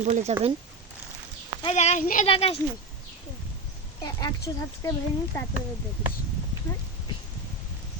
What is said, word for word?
বলে যাবেন। এই দেখাস নি, দেখাস নি, একশো সাবস্ক্রাইব হয়নি তারপরে দেখিস।